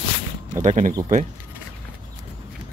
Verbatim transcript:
Nataka nikupe